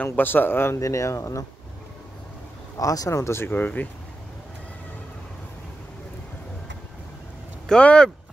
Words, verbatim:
Ang basa uh, din ang ano. Asa naman to si Curvy? Curve!